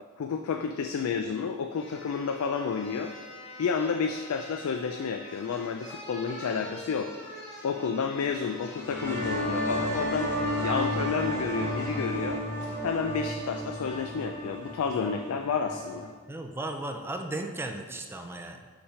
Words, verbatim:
Hukuk fakültesi mezunu, okul takımında falan oynuyor. Bir anda Beşiktaş'la sözleşme yapıyor. Normalde futbolla hiç alakası yok. Okuldan mezun, okul takımında oynuyor falan. Oradan bir antrenör mü görüyor, biri görüyor. Hemen Beşiktaş'la sözleşme yapıyor. Bu tarz örnekler var aslında. Ya var var. Abi denk gelmedi işte ama yani.